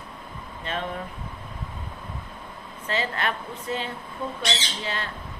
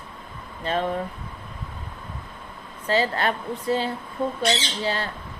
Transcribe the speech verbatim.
Now set up using cooker या